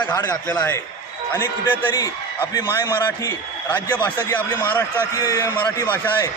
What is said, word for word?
घाट घातलेला आहे आणि कुठेतरी आपली माय मराठी राज्यभाषा जी आपली महाराष्ट्राची मराठी भाषा आहे